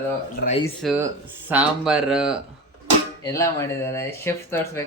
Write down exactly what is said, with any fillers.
Rice sambar ಎಲ್ಲ ಮಾಡಿದ್ದಾರೆ. Chef ತೋರಿಸ್ಬೇಕು.